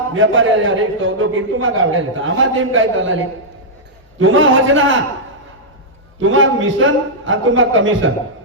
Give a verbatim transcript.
व्यापाऱ्याला अरे चौदो की तुम्हा गावड्याला आम्हा तेम काय चालले तुम्हा होच ना तुम्हा मिशन आणि तुम्हा कमिशन